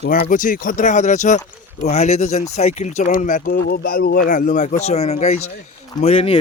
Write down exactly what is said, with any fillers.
उहाँको चाहिँ खतरा खतरा छ। उहाँले त झन् साइकल चलाउनु भएको हो, बालबुबाले हाल्नु भएको छ होइन गाइज। मैले नि